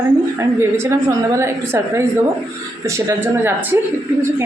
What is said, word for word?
আমি আমি ভেবেছিলাম সন্ধ্যাবেলা একটু সারপ্রাইজ দেবো, তো সেটার জন্য যাচ্ছি। একটু কিছু